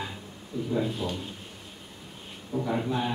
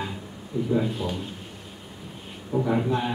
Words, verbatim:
เพื่อนผมโอกาสมา